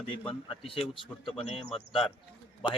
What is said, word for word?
मध्ये पण अतिशय उत्स्फूर्तपणे मतदार बाहेर